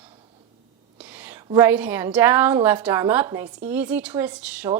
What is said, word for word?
Right hand down, left arm up, nice easy twist, shoulder